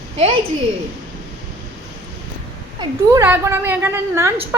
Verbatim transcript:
এই যে দূর, এখন আমি এখানে লাঞ্চ